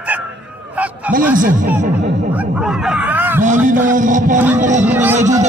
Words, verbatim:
Melangsung Bali Rapari